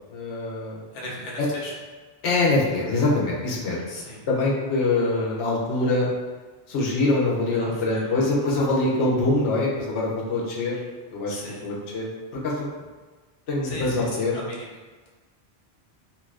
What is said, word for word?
N F Ts, exatamente, isso mesmo. Sim. Também que na altura surgiram, não valiam grande Ah, coisa, depois houve ali aquele boom, não é? Depois agora voltou a descer, eu acho que sim. voltou a descer. Por acaso tenho Sim, dois sim, sim, ao O Ts, mínimo.